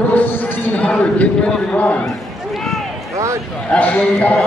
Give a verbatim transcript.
sixteen hundred, get ready to run. Ashley